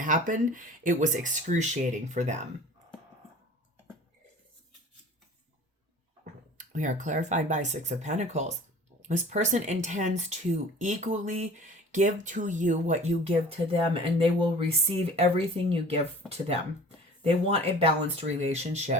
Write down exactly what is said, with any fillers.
happened, it was excruciating for them. We are clarified by Six of Pentacles. This person intends to equally give to you what you give to them, and they will receive everything you give to them. They want a balanced relationship.